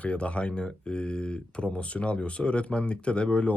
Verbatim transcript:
ya da aynı e, promosyonu alıyorsa öğretmenlikte de böyle